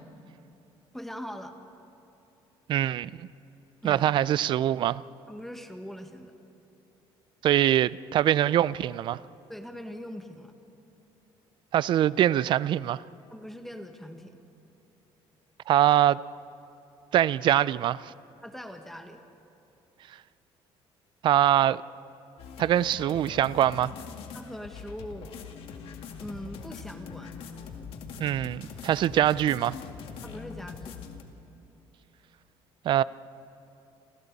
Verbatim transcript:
我想好了。嗯，那它还是食物吗？它不是食物了，现在。所以它变成用品了吗？对，它变成用品了。它是电子产品吗？它不是电子产品。它在你家里吗？它在我家里。它它跟食物相关吗？它和食物嗯不相关。嗯，它是家具吗？它不是家具。呃。